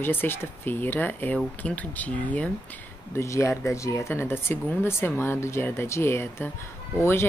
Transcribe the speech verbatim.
Hoje é sexta-feira, é o quinto dia do Diário da Dieta, né? Da segunda semana do Diário da Dieta. Hoje